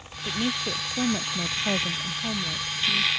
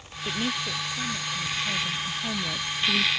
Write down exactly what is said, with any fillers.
It makes it so much more pleasant and homelike to be